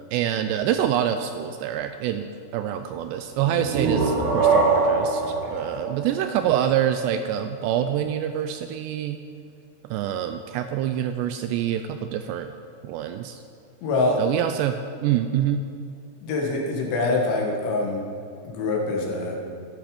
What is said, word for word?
And uh, there's a lot of schools there in around Columbus. Ohio State is, of course, the largest. Uh, but there's a couple others, like uh, Baldwin University, um, Capital University, a couple different ones. Well, uh, we also... Mm, mm-hmm. Is it, is it bad if I um, grew up as a